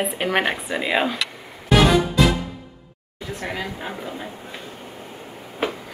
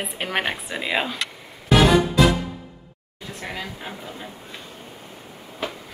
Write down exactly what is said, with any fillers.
in my next video. Just turn in. I'm filming.